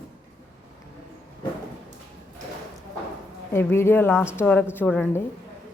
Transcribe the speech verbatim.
ఈ video last వరకు చూడండి.